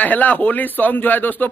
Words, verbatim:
पहला होली सॉन्ग जो है दोस्तों